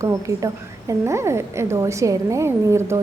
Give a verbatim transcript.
നോക്കിയിട്ടോ. എന്ന് ദോശയായിരുന്നേ, നീർദോശ.